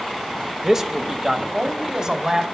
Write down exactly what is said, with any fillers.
This will be done only as a lap